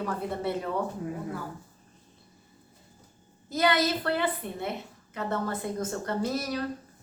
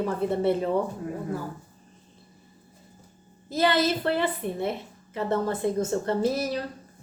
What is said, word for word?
uma vida melhor uhum. ou não. E aí foi assim, né? Cada uma seguiu o seu caminho.